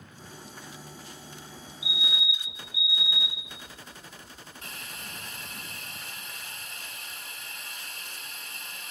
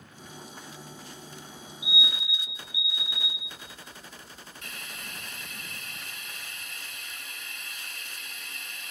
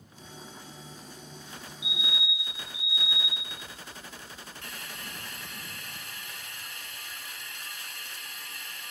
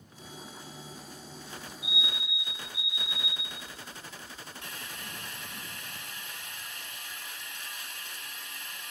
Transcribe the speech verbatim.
(no speech)